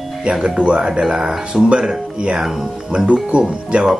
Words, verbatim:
Yang kedua adalah sumber yang mendukung jawaban